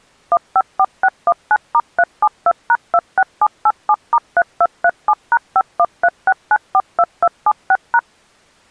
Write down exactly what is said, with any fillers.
(no speech)